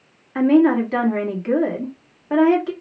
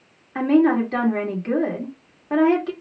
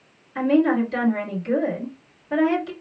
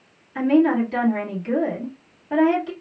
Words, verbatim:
I may not have done her any good, but I have given